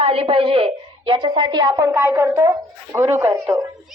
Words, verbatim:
आली पाहिजे याच्यासाठी आपण काय करतो? गुरु करतो.